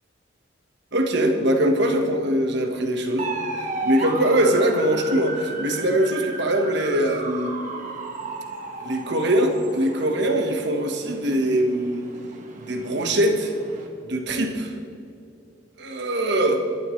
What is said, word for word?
Ok, bah comme quoi j'apprends des- j'ai appris des choses. Mais comme quoi, ouais, c'est vrai qu'on mange tout, hein. Mais c'est la même chose que par exemple les, euh, les Coréens. Les Coréens, ils font aussi des, des brochettes de tripes. Euh,